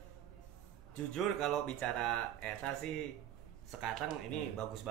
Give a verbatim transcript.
Jujur kalau bicara eta sih sekarang ini hmm. bagus banget.